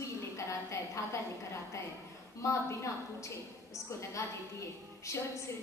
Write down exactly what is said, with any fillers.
सुई लेकर आता है, धागा लेकर आता है, माँ बिना पूछे उसको लगा देती है, शर्ट से